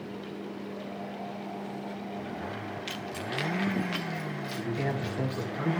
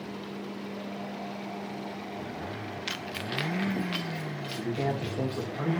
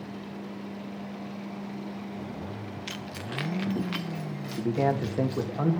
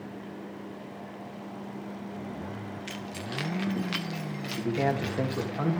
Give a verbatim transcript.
You began to think with